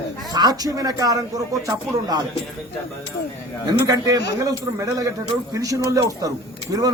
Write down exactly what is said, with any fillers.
సాక్షి వినకారం కొరకు చప్పుడు ఉండాలి. ఎందుకంటే మంగళసూత్రం మెడలు కట్టేటప్పుడు పిలిచిన వాళ్ళే వస్తారు.